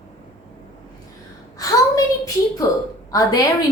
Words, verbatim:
How many people are there in